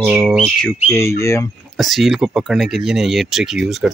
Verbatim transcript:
क्योंकि ये असील को पकड़ने के लिए ना ये ट्रिक यूज़ करते